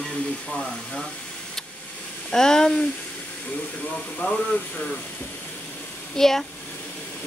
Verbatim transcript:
Be fine, huh? Um. Are you looking locomotives or? Yeah.